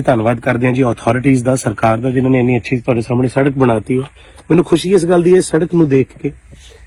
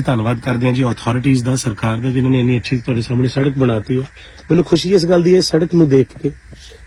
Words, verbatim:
ਧੰਨਵਾਦ ਕਰਦੇ ਹਾਂ ਜੀ ਅਥਾਰਟੀਜ਼ ਦਾ, ਸਰਕਾਰ ਦਾ, ਜਿਨ੍ਹਾਂ ਨੇ ਇੰਨੀ ਅੱਛੀ ਤੁਹਾਡੇ ਸਾਹਮਣੇ ਸੜਕ ਬਣਾਤੀ ਹੈ। ਮੈਨੂੰ ਖੁਸ਼ੀ ਇਸ ਗੱਲ ਦੀ ਹੈ ਸੜਕ ਨੂੰ ਦੇਖ ਕੇ